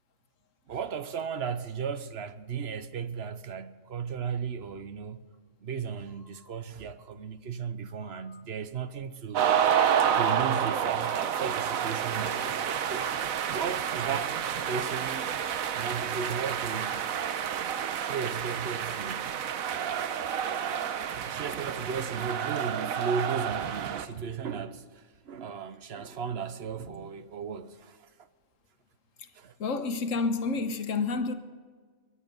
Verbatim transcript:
But what of someone that is just like didn't expect that, like culturally, or you know, based on discuss their communication beforehand, there is nothing to to lose the fact that such a situation might happen. So what if that person navigated what is she expected to she expected to just, you know, go with the flow based on the situation that um she has found herself, or or what? Well, if you can, for me, if you can handle